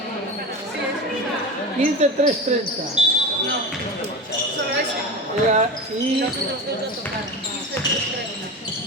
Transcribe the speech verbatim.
quince, tres, treinta. No, solo ese. Y